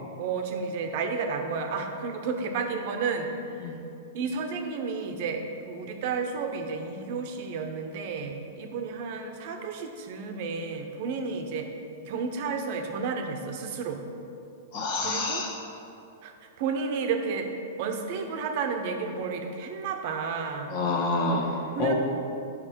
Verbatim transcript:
어 지금 이제 난리가 난 거야. 아 그리고 더 대박인 거는 이 선생님이 이제 우리 딸 수업이 이제 이 교시였는데 이분이 한 사 교시 즈음에 본인이 이제 경찰서에 전화를 했어 스스로. 그리고 본인이 이렇게 언스테이블하다는 얘기를 뭘 이렇게 했나 봐. 아, 어,